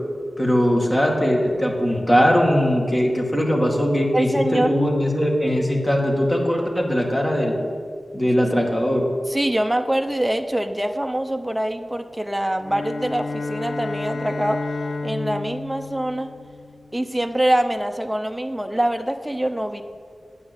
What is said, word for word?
Pero, o sea, te, te apuntaron, ¿qué, qué fue lo que pasó? ¿Qué, qué El hiciste señor, tú en ese, en ese instante? ¿Tú te acuerdas de la cara del, del atracador? sí, yo me acuerdo y de hecho él ya es famoso por ahí porque la, varios de la oficina también han atracado en la misma zona y siempre amenaza con lo mismo. La verdad es que yo no vi.